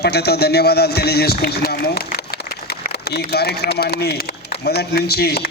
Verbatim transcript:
పట్లతో ధన్యవాదాలు తెలియజేసుకుంటున్నాము. ఈ కార్యక్రమాన్ని మొదటి నుంచి